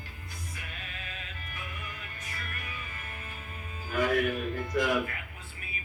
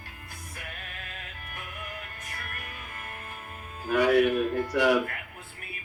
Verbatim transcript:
It's a